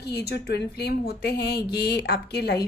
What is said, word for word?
कि ये जो ट्विन फ्लेम होते हैं ये आपके लाइफ